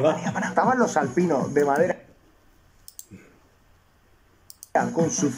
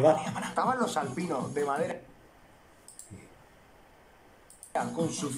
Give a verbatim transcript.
Estaban los alpinos de madera con su